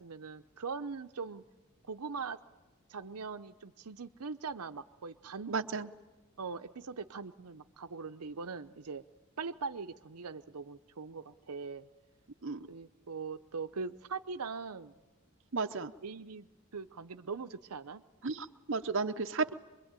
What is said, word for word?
면은 그런 좀 고구마 장면이 좀 질질 끌잖아. 막 거의 반 맞아. 어 에피소드의 반 이상을 막 가고 그러는데 이거는 이제 빨리빨리 이게 전개가 돼서 너무 좋은 것 같아. 음. 그리고 또 그 사비랑 맞아. 에일이 그 관계도 너무 좋지 않아? 맞아. 나는 그 사